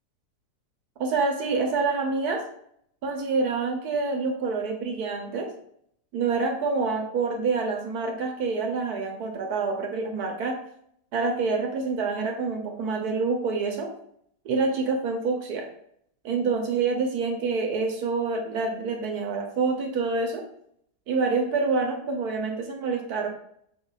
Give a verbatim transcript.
O sea, sí, o sea, las amigas consideraban que los colores brillantes no eran como acorde a las marcas que ellas las habían contratado, porque las marcas a las que ellas representaban era como un poco más de lujo y eso, y la chica fue en fucsia. Entonces ellas decían que eso la- les dañaba la foto y todo eso, y varios peruanos pues obviamente se molestaron.